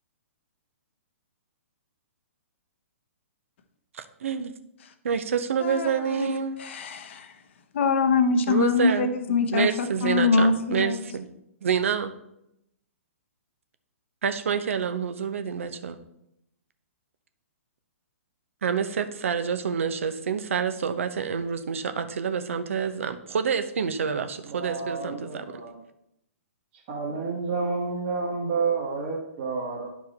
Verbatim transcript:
اکتاتون رو بزنیم. دارا همیشه مرسی زینا جان. مرسی زینا. هشت ماهی که اعلام حضور بدین بچه ها. همه سفت سر جاتون نشستین. سر صحبت امروز میشه آتیلا به سمت زم. خود اسپی میشه ببخشید. خود اسپی به سمت زمانی. چالنج هم میدم به آقای دارا.